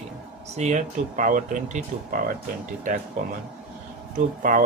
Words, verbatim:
See here two power twenty, two power twenty, tag common, two power